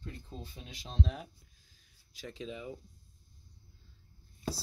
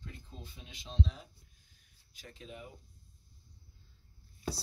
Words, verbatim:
Pretty cool finish on that. Check it out.